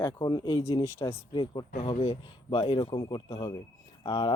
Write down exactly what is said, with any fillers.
এখন এই জিনিসটা স্প্রে করতে হবে বা এরকম করতে হবে। আর